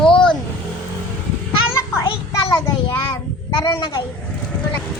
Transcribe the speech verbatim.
Kala ko eight talaga yan. Tara na guys.